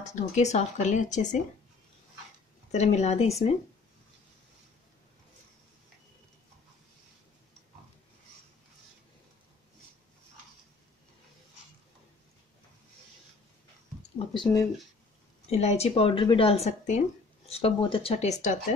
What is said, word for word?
हाथ धो के साफ कर लें अच्छे से, तरह मिला दें इसमें। आप इसमें इलायची पाउडर भी डाल सकते हैं, उसका बहुत अच्छा टेस्ट आता है।